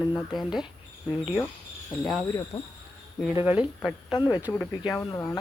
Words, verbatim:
ഇന്നത്തെ എൻ്റെ വീഡിയോ എല്ലാവരും അപ്പം വീടുകളിൽ പെട്ടെന്ന് വെച്ച് പിടിപ്പിക്കാവുന്നതാണ്.